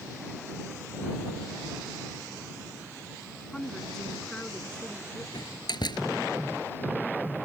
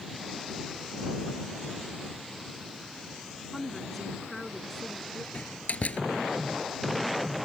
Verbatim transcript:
Hundreds in a crowded city.